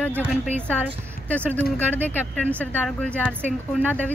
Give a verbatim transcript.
ਜੁਗਨਪ੍ਰੀਤ sir ਤੇ ਸਰਦੂਲਗੜ੍ਹ ਦੇ captain ਸਰਦਾਰ ਗੁਲਜ਼ਾਰ ਸਿੰਘ, ਉਹਨਾਂ ਦਾ